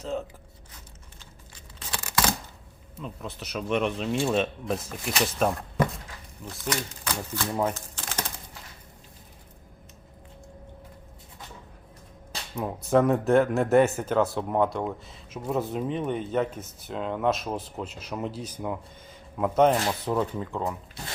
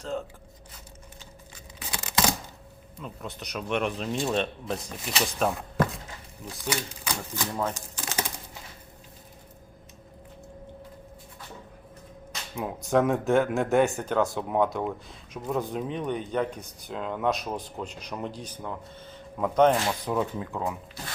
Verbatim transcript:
Так. Ну, просто щоб ви розуміли, без якихось там зусиль не піднімати. Ну, це не десять разів обматували, щоб ви розуміли якість нашого скотча, що ми дійсно мотаємо сорок мікрон.